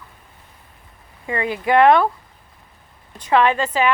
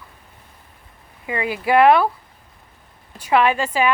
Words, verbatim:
Here you go. Try this out.